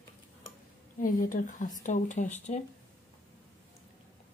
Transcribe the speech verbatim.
এই যে এটার খাসটা উঠে আসছে।